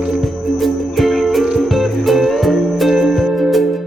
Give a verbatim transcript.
(no speech)